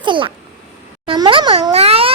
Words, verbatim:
നമ്മളെ മങ്ങായ